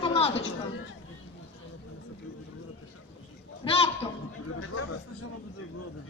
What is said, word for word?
Палаточка. Раптом.